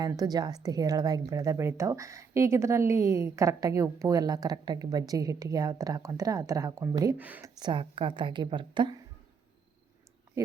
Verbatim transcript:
ಅಂತೂ ಜಾಸ್ತಿ ಹೇರಳವಾಗಿ ಬೆಳೆದ ಬೆಳಿತಾವೆ. ಈಗ ಇದರಲ್ಲಿ ಕರೆಕ್ಟಾಗಿ ಉಪ್ಪು ಎಲ್ಲ ಕರೆಕ್ಟಾಗಿ ಬಜ್ಜಿ ಹಿಟ್ಟಿಗೆ ಯಾವ ಥರ ಹಾಕ್ಕೊಂತೀರ ಆ ಥರ ಹಾಕ್ಕೊಂಬಿಡಿ, ಸಖತ್ತಾಗಿ ಬರುತ್ತೆ.